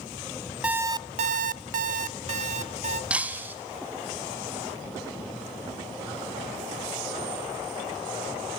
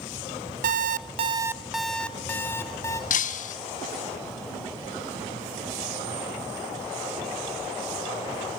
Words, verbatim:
(no speech)